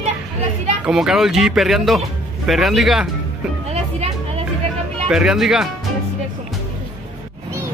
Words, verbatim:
Como Karol G, perreando. Perreando, hija. Perreando, hija.